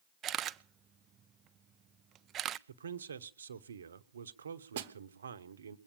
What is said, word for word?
The Princess Sophia was closely confined in